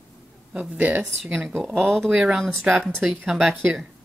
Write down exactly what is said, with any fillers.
of this, you're going to go all the way around the strap until you come back here.